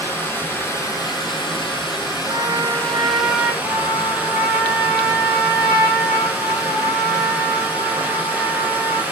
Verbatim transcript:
(no speech)